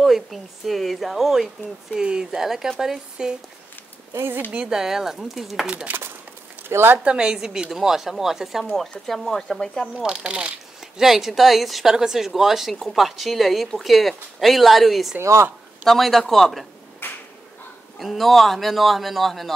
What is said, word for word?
Oi, princesa, oi, princesa. Ela quer aparecer. É exibida ela, muito exibida. Pelado também é exibido. Mostra, mostra, se amostra, se amostra, mãe, se amostra, mãe. Gente, então é isso. Espero que vocês gostem. Compartilha aí, porque é hilário isso, hein? Ó, tamanho da cobra. Enorme, enorme, enorme, enorme.